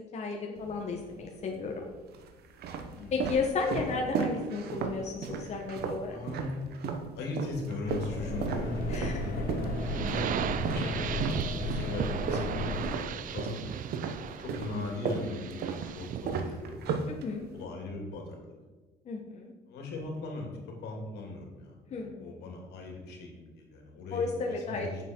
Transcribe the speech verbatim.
Hikayeleri falan da izlemeyi seviyorum. Peki ya sen genelde hangisini kullanıyorsun sosyal medya olarak? Ayırt etmiyorum çocuğum. O ayrı bir bataklık. Hı hı. Ama şey falan kullanmıyorum, TikTok falan kullanmıyorum ya. Hı hı. O bana ayrı bir şey gibi geliyor. Yani oraya Orası evet ayrı. sosyalleş